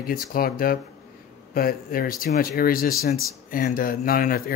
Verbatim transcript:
It gets clogged up, but there is too much air resistance and uh, not enough air